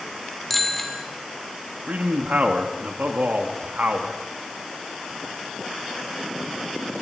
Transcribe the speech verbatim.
Freedom and power, and above all, power.